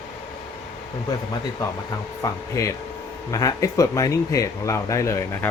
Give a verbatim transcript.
เพื่อนๆสามารถติดต่อมาทางฝั่งเพจนะฮะ Expert Mining Page ของเราได้เลยนะครับ